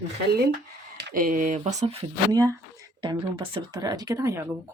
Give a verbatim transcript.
مخلل آه بصل في الدنيا. اعملوهم بس بالطريقه دي كده هيعجبوكم.